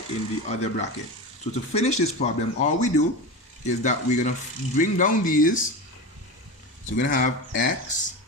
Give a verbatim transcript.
in the other bracket. So to finish this problem, all we do is that we're going to bring down these. So we're going to have x